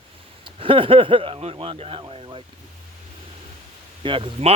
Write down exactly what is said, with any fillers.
I don't want to get that way. Like, yeah, because my